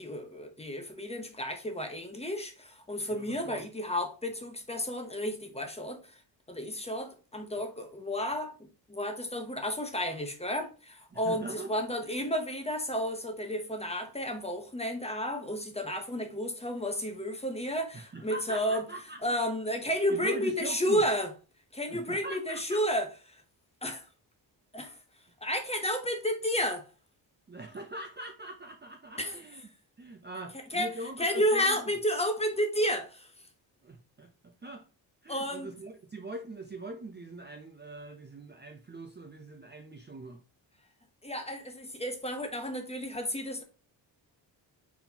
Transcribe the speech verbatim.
die, die Familiensprache war Englisch und von mir, weil ich die Hauptbezugsperson, richtig war schon, oder ist schon, am Tag war, war das dann halt auch so steirisch, gell? Und es waren dann immer wieder so, so Telefonate am Wochenende auch, wo sie dann einfach nicht gewusst haben, was sie will von ihr, mit so, um, can you bring me the Schuhe? Can you bring me the Schuhe? I can open the door. can, can, can you help me to open the door? Und sie wollten, sie wollten diesen, Ein, äh, diesen Einfluss oder diese Einmischung. Ja, also es, es war halt nachher natürlich, hat sie das